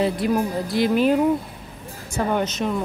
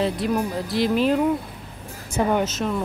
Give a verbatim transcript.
دي مم... دي ميرو سبعة وعشرين